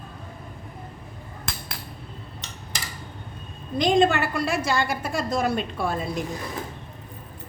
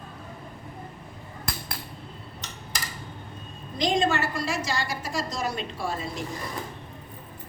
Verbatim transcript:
నీళ్లు పడకుండా జాగ్రత్తగా దూరం పెట్టుకోవాలండి ఇది.